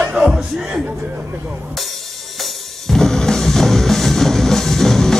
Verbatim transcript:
欲しい。